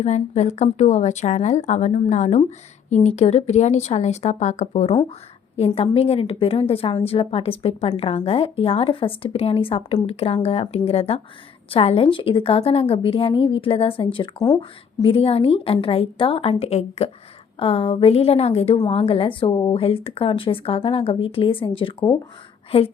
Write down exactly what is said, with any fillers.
everyone, welcome to our channel அவனும் நானும். இன்றைக்கி ஒரு பிரியாணி சேலஞ்ச் தான் பார்க்க போகிறோம். என் தம்பிங்க ரெண்டு பேரும் இந்த சேலஞ்சில் பார்ட்டிசிபேட் பண்ணுறாங்க. யார் ஃபஸ்ட்டு பிரியாணி சாப்பிட்டு முடிக்கிறாங்க அப்படிங்கிறது தான் சேலஞ்ச். இதுக்காக நாங்கள் பிரியாணி வீட்டில் தான் செஞ்சுருக்கோம். Biryani and raita and egg. வெளியில் நாங்கள் எதுவும் வாங்கலை. ஸோ ஹெல்த் கான்ஷியஸ்க்காக நாங்கள் வீட்டிலேயே செஞ்சுருக்கோம். ஹெல்த்